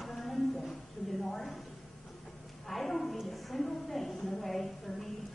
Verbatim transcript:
To the north, I don't need a single thing in the way for me